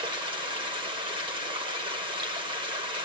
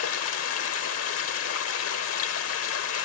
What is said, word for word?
(no speech)